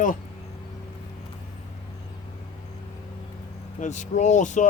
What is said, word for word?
Let's scroll so